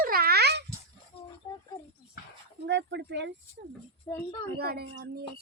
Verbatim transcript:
ఏంట్రా ఇంకా ఇప్పుడు తెలుసు అన్ని